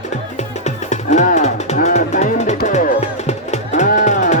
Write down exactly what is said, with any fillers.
time দেখো